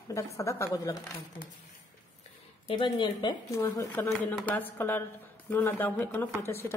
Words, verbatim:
এটা সাদা কাগজ লাগাতে হবে এবার নেলপে নোয়া হয়ে কানা যেন গ্লাস কালার নোনা দাম হয়ে কানা পঁচাশি টাকা